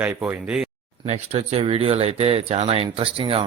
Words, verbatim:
అయిపోయింది. నెక్స్ట్ వచ్చే వీడియోలు అయితే చాలా ఇంట్రెస్టింగ్గా